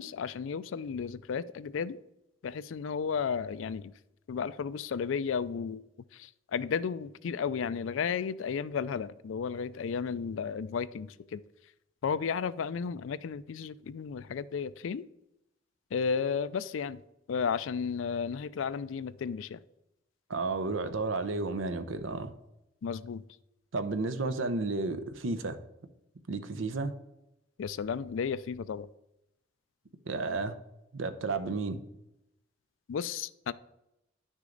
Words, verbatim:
عشان يوصل لذكريات أجداده، بحيث إن هو يعني في بقى الحروب الصليبية وأجداده كتير قوي، يعني لغاية أيام فالهالا اللي هو لغاية أيام ال- الفايكنجز وكده. فهو بيعرف بقى منهم أماكن البيسز اوف ايدن والحاجات ديت فين. آه بس يعني آه عشان آه نهاية العالم دي ما تتمش يعني. اه، ويروح يدور عليهم يعني وكده. اه. مظبوط. طب بالنسبة مثلا لفيفا، ليك في فيفا؟ يا سلام، ليا فيفا طبعا. يا ده بتلعب بمين؟ بص